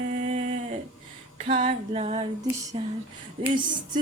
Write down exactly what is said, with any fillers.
karlar düşer üstüme.